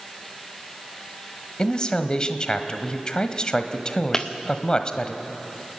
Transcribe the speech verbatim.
In this foundation chapter we have tried to strike the tone of much that